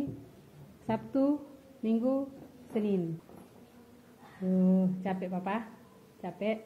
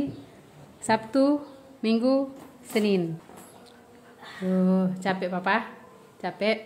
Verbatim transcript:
Sabtu, Minggu, Senin. Uh, capek papa? Capek?